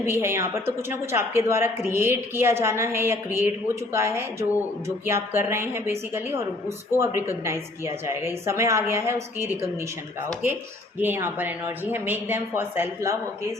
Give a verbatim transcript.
भी है यहाँ पर, तो कुछ ना कुछ आपके द्वारा क्रिएट किया जाना है या क्रिएट हो चुका है जो जो कि आप कर रहे हैं बेसिकली, और उसको अब रिकॉग्नाइज किया जाएगा। ये समय आ गया है उसकी रिकॉग्निशन का। ओके, ये यहाँ पर एनर्जी है। Make them for self love. Okay,